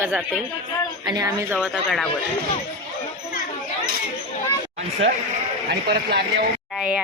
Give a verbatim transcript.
जाते आणि आम्ही जाऊ आता गडावर आणि परत लागल्यावर